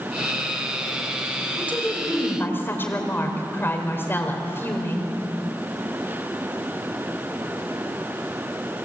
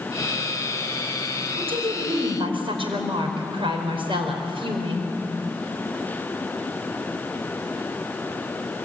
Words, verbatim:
What do you mean by such a remark? Cried Marcella, fuming.